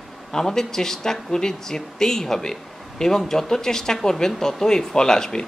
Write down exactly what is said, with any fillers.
আমাদের চেষ্টা করে যেতেই হবে এবং যত চেষ্টা করবেন তত এই ফল আসবে।